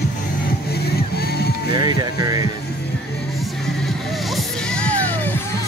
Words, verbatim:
Very decorated.